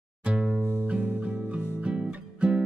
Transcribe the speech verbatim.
(no speech)